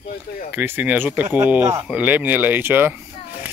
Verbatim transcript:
Cristi ne ajută cu lemnele aici.